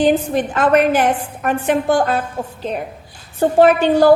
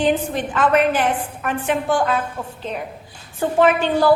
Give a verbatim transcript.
with awareness and simple act of care, supporting local